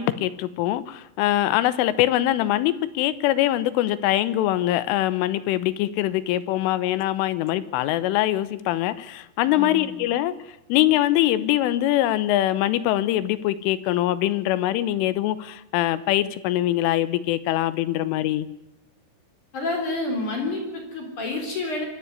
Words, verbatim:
மன்னிப்பு கேட்டிருப்போம். ஆனால் சில பேர் வந்து அந்த மன்னிப்பு கேட்குறதே வந்து கொஞ்சம் தயங்குவாங்க. மன்னிப்பு எப்படி கேட்குறது, கேட்போமா வேணாமா, இந்த மாதிரி பல இதெல்லாம் யோசிப்பாங்க. அந்த மாதிரி இருக்கையில் நீங்கள் வந்து எப்படி வந்து அந்த மன்னிப்பை வந்து எப்படி போய் கேட்கணும் அப்படின்ற மாதிரி நீங்கள் எதுவும் பயிற்சி பண்ணுவீங்களா, எப்படி கேட்கலாம் அப்படின்ற மாதிரி? அதாவது மன்னிப்புக்கு பயிற்சி வேணும்.